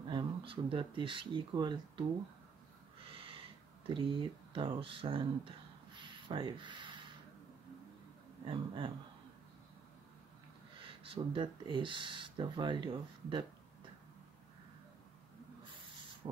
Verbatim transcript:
M, so that is equal to three thousand five millimeters. So that is the value of depth